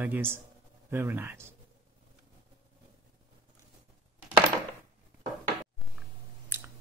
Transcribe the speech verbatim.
Like it's very nice.